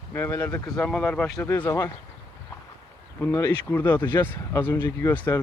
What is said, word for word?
meyvelerde kızarmalar başladığı zaman bunları iç kurda atacağız. Az önceki gösterdiğim